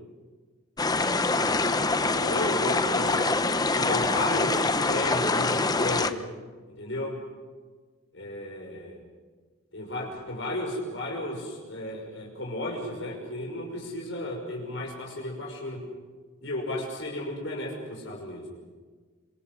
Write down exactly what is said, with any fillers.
Entendeu? É, tem, tem vários, vários é, é, commodities, né, que não precisa ter mais parceria com a China. E eu acho que seria muito benéfico para os Estados Unidos.